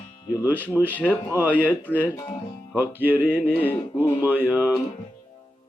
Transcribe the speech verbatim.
Yılışmış hep ayetler, hak yerini ummayan.